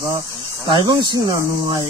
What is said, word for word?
大本性の